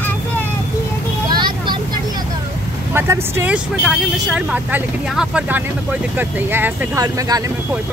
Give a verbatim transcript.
मतलब स्टेज में गाने में शर्म आता है, लेकिन यहाँ पर गाने में कोई दिक्कत नहीं है। ऐसे घर में गाने में कोई